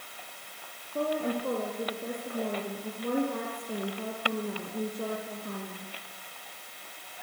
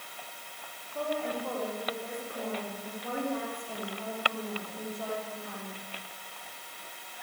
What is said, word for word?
Fuller and fuller through the first of morning, with one black stone fell from the night in joyful silence.